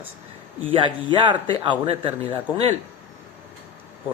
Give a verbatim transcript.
y a guiarte a una eternidad con Él.